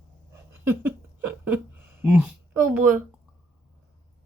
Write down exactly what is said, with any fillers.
어 뭐야?